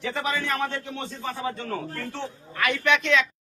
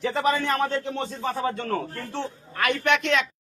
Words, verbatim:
যেতে পারেনি আমাদেরকে মসজিদ বাঁচাবার জন্য, কিন্তু আইপ্যাকে